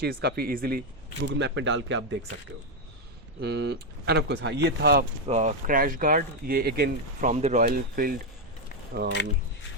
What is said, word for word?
चीज़ काफ़ी easily Google map में डाल के आप देख सकते हो। एंड ऑफ कोर्स हाँ, ये था क्रैश गार्ड, ये again from the royal Enfield